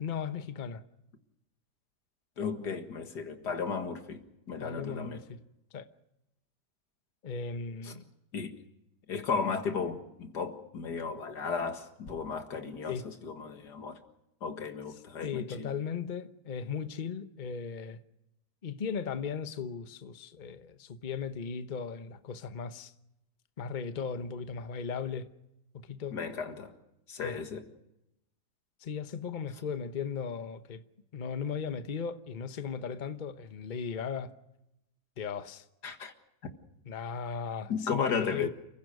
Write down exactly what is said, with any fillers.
No, es mexicana. Ok, me sirve. Paloma Murphy. Me la anoto Paloma también. Murphy, sí. Em, Y es como más tipo un pop medio baladas, un poco más cariñoso, Sí. así como de amor. Ok, me gusta, es muy Sí, chill. totalmente. Es muy chill. eh, y tiene también su, sus, eh, su pie metidito en las cosas más, más reggaetón, un poquito más bailable. Un poquito. Me encanta. Sí, Eh, sí. sí, hace poco me estuve metiendo, que no, no me había metido y no sé cómo tardé tanto, en Lady Gaga. Dios. No, es ¿Cómo no te ves? increíble.